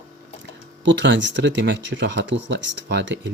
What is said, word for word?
Bu tranzistoru demək ki, rahatlıqla istifadə edə